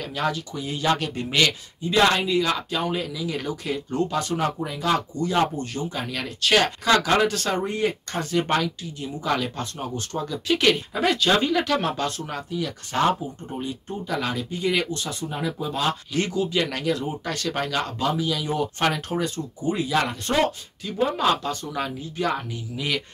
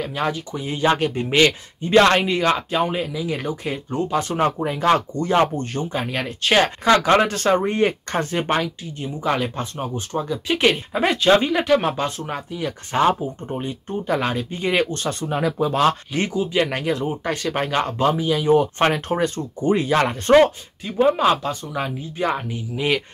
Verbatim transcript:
အများကြီးခွင့်ရခဲ့ပေမဲ့ဒီပြအိုင်းတွေကအပြောင်းလဲအနေငယ်လုပ်ခဲ့လို့ဘာဆိုနာကိုယ်တိုင်ကဂိုးရဖို့ရုန်းကန်နေရတဲ့အချက်အခါဂါလာတာဆာရေးရဲ့ခံစစ်ပိုင်းတည်ကြည်မှုကလည်းဘာဆိုနာကို struggle ဖြစ်ခဲ့တယ်ဒါပေမဲ့ဂျာဗီလက်ထက်မှာဘာဆိုနာအသင်းရဲ့ကစားပုံတော်တော်လေးတိုးတက်လာတယ်ပြီးခဲ့တဲ့အိုဆာဆူနာနဲ့ပွဲမှာလီဂိုပြတ်နိုင်ခဲ့သလိုတိုက်စစ်ပိုင်းကအဘာမီယန်ရောဖိုင်နန်တိုရက်စ်ကိုဂိုးတွေရလာတယ်ဆိုတော့ဒီပွဲမှာဘာဆိုနာနီးပြအနေနဲ့